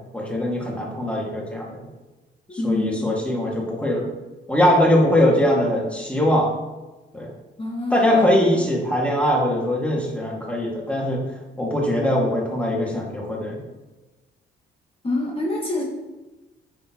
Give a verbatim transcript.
我觉得你很难碰到一个这样的人，所以索性我就不会，我压根就不会有这样的期望。对，大家可以一起谈恋爱或者说认识人可以的，但是我不觉得我会碰到一个想结婚的人。啊，那这